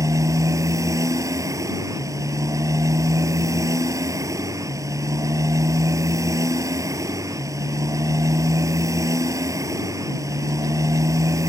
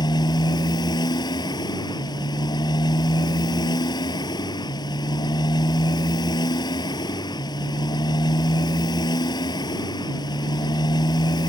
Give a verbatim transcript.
(no speech)